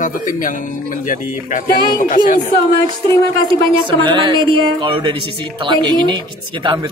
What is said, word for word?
Satu tim yang menjadi perhatian untuk ASEAN. Thank you so much. Terima kasih banyak teman-teman media. Kalau udah di sisi telat kayak gini, kita ambil